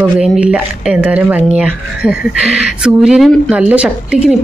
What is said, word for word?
Bougainvillea എന്തോരം ഭംഗിയാ. സൂര്യനും നല്ല ശക്തിക്ക്